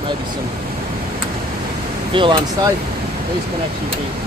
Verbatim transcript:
maybe some feel unsafe. These can actually be